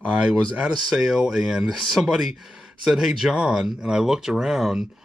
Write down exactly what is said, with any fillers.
I was at a sale and somebody said, "Hey, John," and I looked around